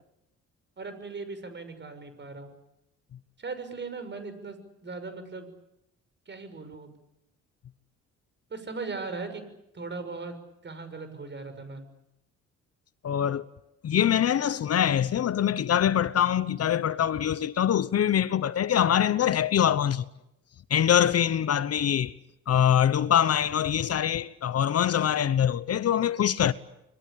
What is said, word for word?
और अपने लिए भी समय निकाल नहीं पा रहा हूँ। शायद इसलिए ना मन इतना ज़्यादा, मतलब क्या ही बोलूँ अब। पर समझ आ रहा है कि थोड़ा बहुत कहाँ गलत हो जा रहा था मैं। और ये मैंने ना सुना है ऐसे, मतलब मैं किताबें पढ़ता हूँ किताबें पढ़ता हूँ वीडियोस देखता हूँ, तो उसमें भी मेरे को पता है कि हमारे अंदर हैप्पी हार्मोन्स होते हैं, एंडोर्फिन, बाद में ये डोपामाइन और ये सारे हार्मोन्स हमारे अंदर होते हैं जो हमें खुश करते हैं।